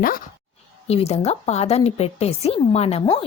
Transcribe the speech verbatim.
ఈ విధంగా పాదాన్ని పెట్టేసి మనము